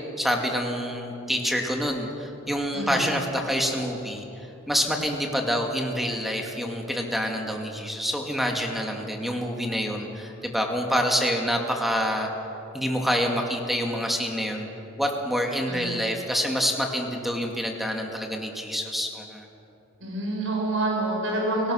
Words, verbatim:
sabi ng teacher ko nun, yung Passion of the Christ movie, mas matindi pa daw in real life yung pinagdaanan daw ni Jesus. So imagine na lang din yung movie na yun, 'di ba? Kung para sa napaka hindi mo kaya makita yung mga scene na yun, what more in real life kasi mas matindi daw yung pinagdaanan talaga ni Jesus. Oo. Hmm, oo nga 'no, talagang